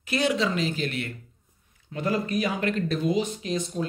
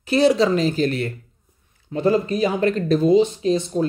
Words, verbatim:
Care करने के लिए। मतलब कि यहाँ पर एक डिवोर्स केस को